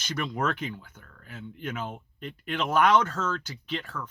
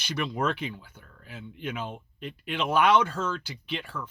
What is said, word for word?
she'd been working with her. And, you know, it, it allowed her to get her